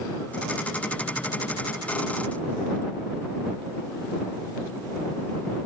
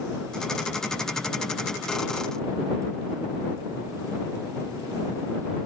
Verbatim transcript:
(no speech)